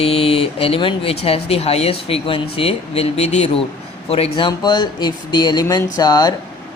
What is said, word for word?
the element which has the highest frequency will be the root. For example, if the elements are